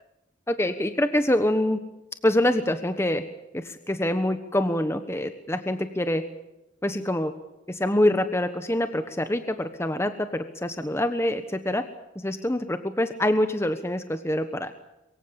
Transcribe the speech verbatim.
Okey, y creo que es un pues, una situación que es que se ve muy común, ¿no? Que la gente quiere, pues sí, como que sea muy rápida la cocina, pero que sea rica, pero que sea barata, pero que sea saludable, etcétera. Entonces, tú no te preocupes, hay muchas soluciones, considero, para